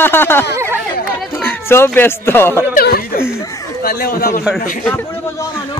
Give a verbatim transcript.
চব ব্যস্ত